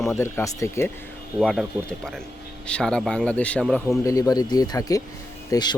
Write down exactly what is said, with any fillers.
আমাদের কাছ থেকে অর্ডার করতে পারেন। সারা বাংলাদেশে আমরা হোম ডেলিভারি দিয়ে থাকি। তেইশশো